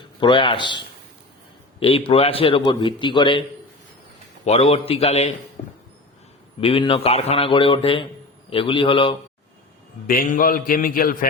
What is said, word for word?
প্রয়াস, এই প্রয়াসের উপর ভিত্তি করে পরবর্তীকালে বিভিন্ন কারখানা গড়ে ওঠে। এগুলি হল বেঙ্গল কেমিক্যাল ফ্যাক্টরি।